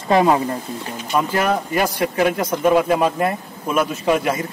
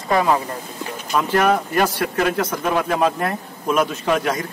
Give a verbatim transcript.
काय मागण्या आहेत तुमच्या? आमच्या या शेतकऱ्यांच्या संदर्भातल्या मागण्या आहे. ओला दुष्काळ जाहीर